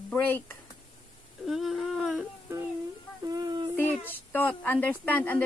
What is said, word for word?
break, teach, taught, understand, understand.